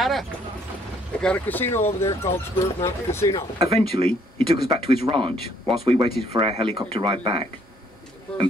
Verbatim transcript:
They got a casino over there called Spirit Mountain Casino. Eventually, he took us back to his ranch whilst we waited for our helicopter ride back. And